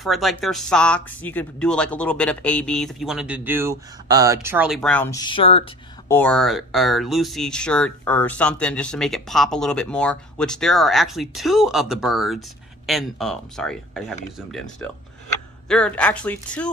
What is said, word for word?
for like their socks. You could do like a little bit of A Bs if you wanted to do a Charlie Brown shirt or, or Lucy shirt or something just to make it pop a little bit more, which there are actually two of the birds. And, oh, I'm sorry, I have you zoomed in still. There are actually two